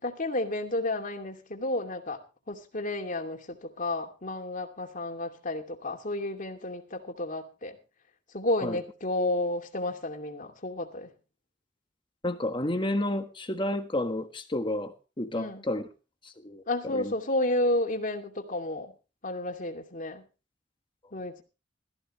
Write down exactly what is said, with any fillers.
だけのイベントではないんですけど、なんか、コスプレイヤーの人とか、漫画家さんが来たりとか、そういうイベントに行ったことがあって、すごいはい。熱狂してましたね、みんな。すごかったです。なんかアニメの主題歌の人が歌うん。ったりするのっあ、てあります？そうそう、そういうイベントとかもあるらしいですね。ドイツ。